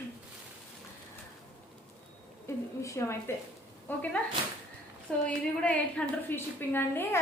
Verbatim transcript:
ఇది విషయం అయితే ఓకేనా. సో ఇది కూడా ఎయిట్ హండ్రెడ్ ఫ్రీ షిప్పింగ్ అండి.